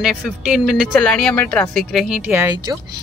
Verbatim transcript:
Fifteen minutes चलानी आम traffic रे ही ठिया होइचु।